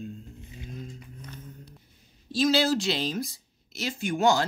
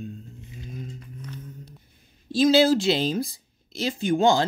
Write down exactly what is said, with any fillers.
You know, James, if you want,